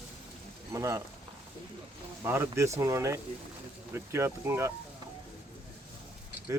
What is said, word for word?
మన భారతదేశంలోనే ప్రఖ్యాతంగా